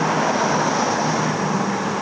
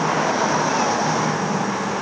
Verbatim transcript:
(no speech)